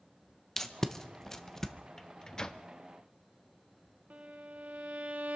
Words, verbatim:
(no speech)